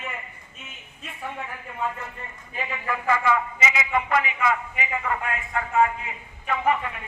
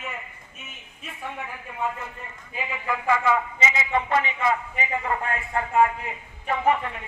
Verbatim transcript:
इस संगठन के माध्यम से एक एक जनता का, एक एक कंपनी का, एक एक रुपया इस सरकार के चंबो से